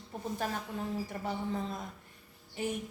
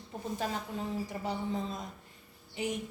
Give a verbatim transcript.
pupunta na ako ng trabaho mga eight